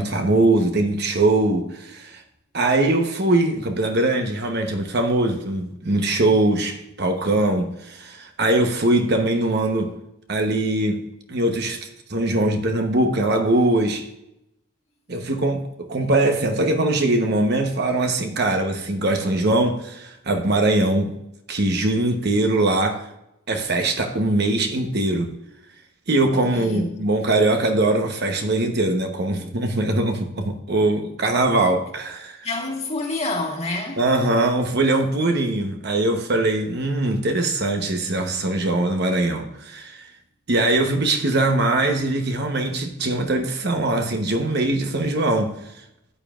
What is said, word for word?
famoso, tem muito show. Aí eu fui em Campina Grande, realmente é muito famoso, tem muitos shows, palcão. Aí eu fui também no ano ali em outros São João de Pernambuco, em Alagoas. Eu fui com, comparecendo. Só que quando eu cheguei no momento, falaram assim, cara, você gosta de São João? Vai pro Maranhão, que junho inteiro lá é festa o mês inteiro. E eu, como um bom carioca, adoro a festa o mês inteiro, né? Como o carnaval. É um folião, né? Aham, um folhão purinho. Aí eu falei, hum, interessante esse São João no Maranhão. E aí eu fui pesquisar mais e vi que realmente tinha uma tradição lá, assim, de um mês de São João.